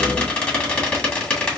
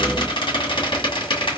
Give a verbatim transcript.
(no speech)